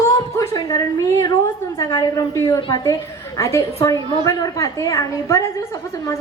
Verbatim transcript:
खूप खुश होईल, कारण मी रोज तुमचा कार्यक्रम टी व्हीवर पाहते, ते सॉरी मोबाईलवर पाहते आणि बऱ्याच दिवसापासून माझं